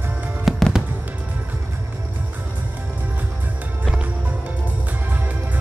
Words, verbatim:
(no speech)